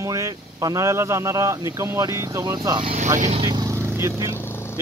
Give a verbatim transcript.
त्यामुळे पन्हाळ्याला जाणारा निकमवाडी जवळचा आगिंटिक येथील